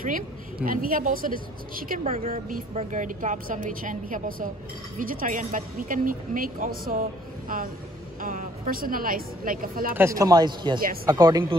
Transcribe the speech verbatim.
shrimp, mm. and we have also the chicken burger, beef burger, the club sandwich, and we have also vegetarian, but we can make, make also uh, uh, personalized, like a falafel. Customized, yes, yes, according to